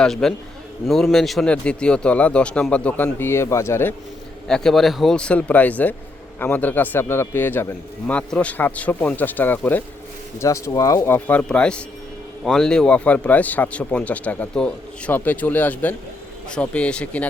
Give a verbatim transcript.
আসবেন নূর মেনশনের দ্বিতীয় তলা দশ নম্বর দোকান বিএ বাজারে একেবারে হোলসেল প্রাইসে আমাদের কাছে আপনারা পেয়ে যাবেন মাত্র সাতশো পঞ্চাশ টাকা করে। Just wow offer price, only offer price সাতশো পঞ্চাশ টাকা। তো শপে চলে আসবেন, শপে এসে কিনা